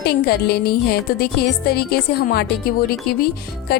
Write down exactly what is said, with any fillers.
Cutting कर लेनी है। तो देखिए इस तरीके से हम आटे की बोरी की भी कटिंग